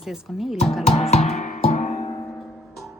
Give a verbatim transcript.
వేసుకుని ఇలా కలిపేస్తాను.